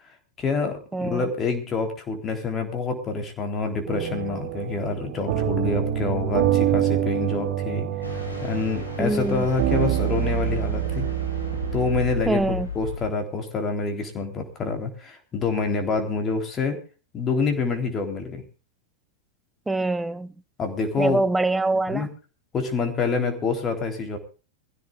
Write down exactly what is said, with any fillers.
क्या हम्म। मतलब एक जॉब छूटने से मैं बहुत परेशान हुआ, डिप्रेशन में आ गया कि यार जॉब छूट गई, अब क्या होगा। अच्छी खासी पेइंग जॉब थी, एंड ऐसा तो था कि बस रोने वाली हालत थी। दो महीने लगे को, हम्म। कोसता रहा कोसता रहा, मेरी किस्मत बहुत खराब है। दो महीने बाद मुझे उससे दुगनी पेमेंट की जॉब मिल गई। हम्म। अब देखो, देखो बढ़िया हुआ है ना। ना, कुछ मंथ पहले मैं कोस रहा था इसी जॉब,